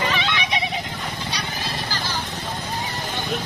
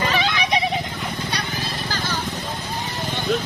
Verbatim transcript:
(no speech)